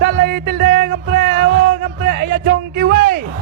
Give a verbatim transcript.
Talay tildeng am tre o am tre ya jong ki wei